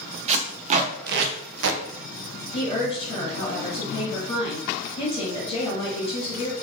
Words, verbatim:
He urged her, however, to pay her fine, hinting that jail might be too severe